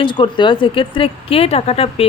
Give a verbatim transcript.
change করতে হয় সেক্ষেত্রে কে টাকাটা পে